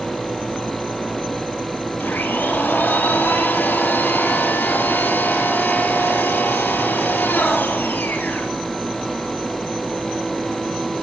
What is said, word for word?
(no speech)